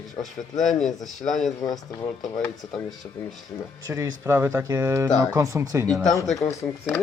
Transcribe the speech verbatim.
Oświetlenie, zasilanie dwunastowoltowe i co tam jeszcze wymyślimy. Czyli sprawy takie tak. no, konsumpcyjne. I tamte konsumpcyjne.